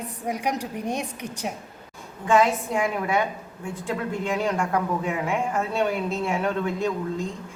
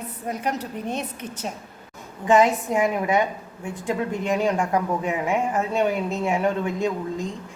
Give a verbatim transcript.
Welcome to Bini's kitchen. Guys, ഞാനിവിടെ vegetable biryani ഉണ്ടാക്കാൻ പോവുകയാണ്. അതിന് വേണ്ടി ഞാനൊരു വലിയ ഉള്ളി